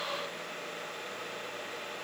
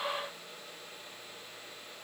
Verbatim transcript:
(no speech)